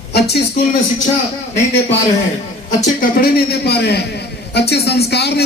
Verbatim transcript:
अच्छी स्कूल में शिक्षा नहीं दे पा रहे हैं, अच्छे कपड़े नहीं दे पा रहे हैं, अच्छे संस्कार नहीं